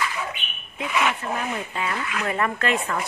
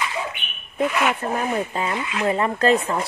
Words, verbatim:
Tiếp theo sang mã mười tám, mười lăm cây sáu